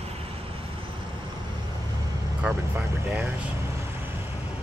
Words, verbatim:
Carbon fiber dash.